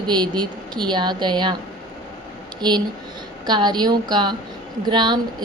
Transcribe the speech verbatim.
निवेदित किया गया। इन कार्यों का ग्राम